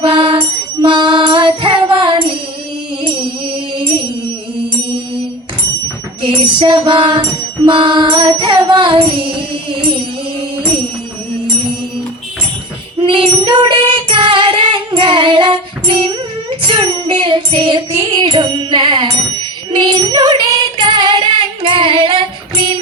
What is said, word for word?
माधवानी केशव माधवानी നിന്നുടെ കരങ്ങള നിൻ ചുണ്ടിൽ ചേർത്തിടുന്ന നിന്നുടെ